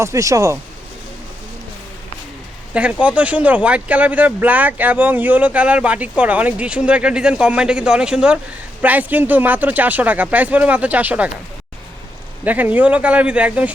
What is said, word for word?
Piece সহ দেখেন কত সুন্দর হোয়াইট কালার ভিতরে ব্ল্যাক এবং ইয়েলো কালার বাটিক করা, অনেক সুন্দর একটা ডিজাইন, কম্বাইনটা কিন্তু অনেক সুন্দর। প্রাইস কিন্তু মাত্র চারশো টাকা, প্রাইস পড়বে মাত্র চারশো টাকা। দেখেন ইয়েলো কালার ভিতরে একদম